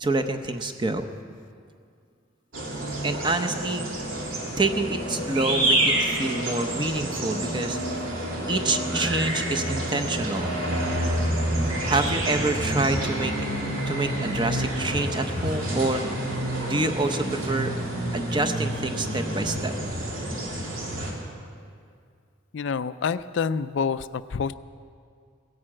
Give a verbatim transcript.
to letting things go. And honestly, taking it slow make it feel more meaningful because each change is intentional. Have you ever tried to make to make a drastic change at home, or do you also prefer adjusting things step by step? You know, I've done both approaches.